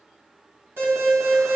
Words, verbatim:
(no speech)